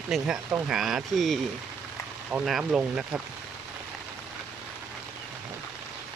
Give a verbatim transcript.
หนึ่งฮะต้องหาที่เอาน้ำลงนะครับ